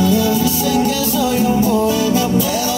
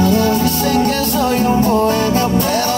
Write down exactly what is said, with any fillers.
Sé que soy un bohemio, pero